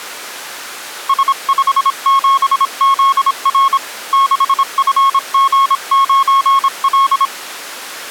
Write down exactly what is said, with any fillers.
(no speech)